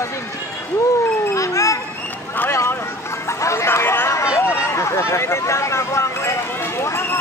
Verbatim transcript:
Woo! Ako yun, ako yun. Putangin na. May tindahan na ako ang